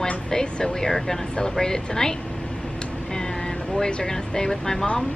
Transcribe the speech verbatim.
Wednesday, so we are going to celebrate it tonight. And the boys are going to stay with my mom